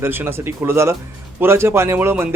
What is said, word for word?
दर्शनासाठी खुलं झालं. पुराच्या पाण्यामुळे मंदिर